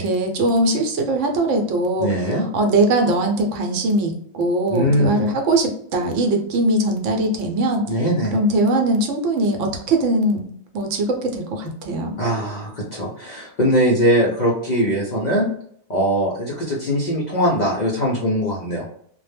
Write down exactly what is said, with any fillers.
이렇게 좀 실수를 하더라도 네. 어, 내가 너한테 관심이 있고 음. 대화를 하고 싶다 이 느낌이 전달이 되면 네네. 그럼 대화는 충분히 어떻게든 뭐 즐겁게 될 것 같아요. 아, 그쵸. 근데 이제 그렇기 위해서는 어 이제 그쵸. 진심이 통한다. 이거 참 좋은 것 같네요.